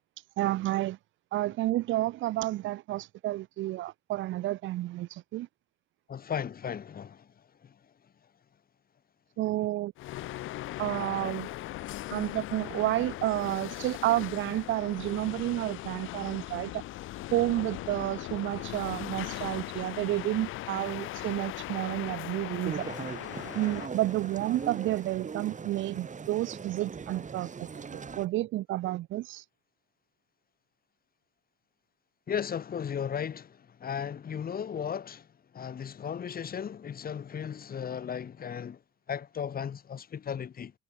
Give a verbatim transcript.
Yeah, hi. Uh, can we talk about that hospitality uh, for another ten minutes, okay? Uh, fine, fine. Uh, So, um, I'm talking why uh, still our grandparents, remembering our grandparents, right? Home with uh, so much uh, nostalgia that they didn't have so much modern luxuries, mm, but the warmth of their welcome made those visits unforgettable. What do you think about this? yes, of course, you're right. And you know what? Uh, this conversation itself feels uh, like an act of hos- hospitality.